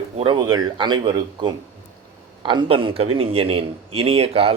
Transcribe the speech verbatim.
உறவுகள் அனைவருக்கும் அன்பன் கவிஞனின் இனிய கால